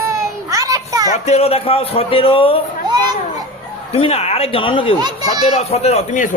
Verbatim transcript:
সতেরো দেখাও, সতেরো। তুমি না, আরেকজন, অন্য কেউ। সতেরো সতেরো তুমি এসো।